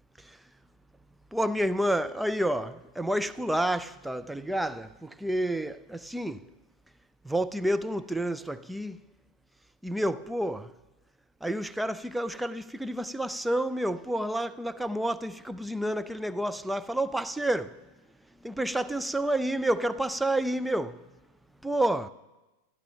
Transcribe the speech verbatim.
Pô, minha irmã, aí, ó, é mó esculacho, tá, tá ligada? Porque, assim, volta e meia eu tô no trânsito aqui e, meu, pô, aí os caras ficam os cara fica de vacilação, meu, pô, lá na camota e fica buzinando aquele negócio lá, fala, ô parceiro, tem que prestar atenção aí, meu, quero passar aí, meu, pô.